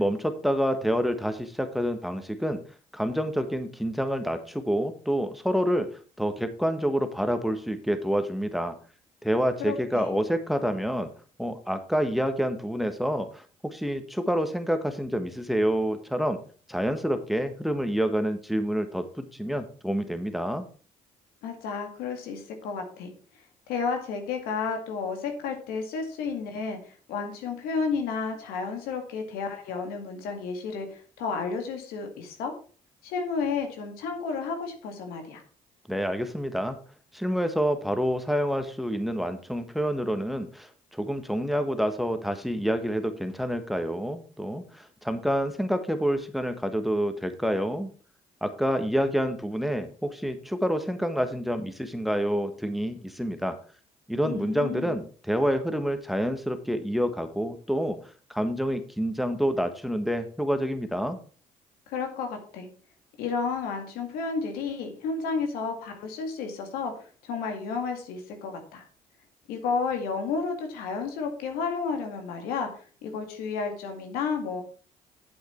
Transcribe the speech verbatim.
멈췄다가 대화를 다시 시작하는 방식은 감정적인 긴장을 낮추고 또 서로를 더 객관적으로 바라볼 수 있게 도와줍니다. 대화 재개가 그렇게. 어색하다면 어, 아까 이야기한 부분에서 혹시 추가로 생각하신 점 있으세요?처럼 자연스럽게 흐름을 이어가는 질문을 덧붙이면 도움이 됩니다. 맞아, 그럴 수 있을 것 같아. 대화 재개가 또 어색할 때 쓸 수 있는 완충 표현이나 자연스럽게 대화를 여는 문장 예시를 더 알려줄 수 있어? 실무에 좀 참고를 하고 싶어서 말이야. 네, 알겠습니다. 실무에서 바로 사용할 수 있는 완충 표현으로는 조금 정리하고 나서 다시 이야기를 해도 괜찮을까요? 또, 잠깐 생각해 볼 시간을 가져도 될까요? 아까 이야기한 부분에 혹시 추가로 생각나신 점 있으신가요? 등이 있습니다. 이런 음, 문장들은 대화의 흐름을 자연스럽게 이어가고 또 감정의 긴장도 낮추는데 효과적입니다. 그럴 것 같아. 이런 완충 표현들이 현장에서 바로 쓸 수 있어서 정말 유용할 수 있을 것 같아. 이걸 영어로도 자연스럽게 활용하려면 말이야, 이걸 주의할 점이나 뭐